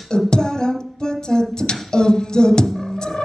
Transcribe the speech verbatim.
Ba-da-ba-da-da-da-da.